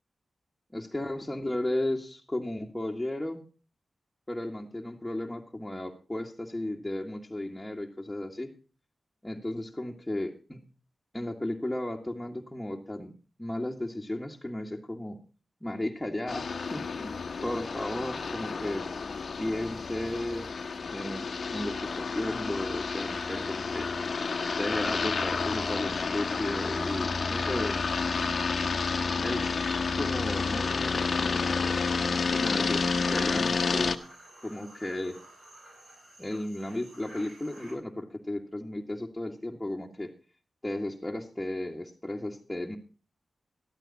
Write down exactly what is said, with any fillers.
Es que Adam Sandler es como un joyero, pero él mantiene un problema como de apuestas y de mucho dinero y cosas así. Entonces como que en la película va tomando como tan malas decisiones que uno dice como, marica, ya, por favor, como que piense en, en lo que está haciendo, o sea, no sé, como que deje de arriesgar como tan estúpido y no sé, es como muy, muy desesperante, como que el- la, mis- la película es muy buena porque te transmite eso todo el tiempo, como que te desesperas, te estresas, te